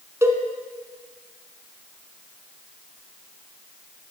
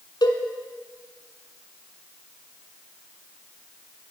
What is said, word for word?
(no speech)